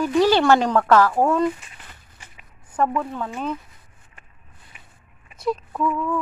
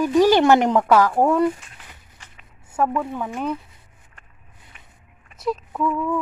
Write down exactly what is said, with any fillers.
Dili man ning makaon. Sabon man ni. Chico.